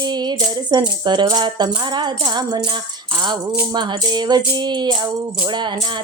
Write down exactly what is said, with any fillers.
દર્શન કરવા તમારા ધામના. આવું મહાદેવજી આવું ભોળાનાથ.